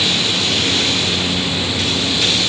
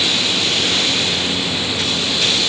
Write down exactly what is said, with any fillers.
(no speech)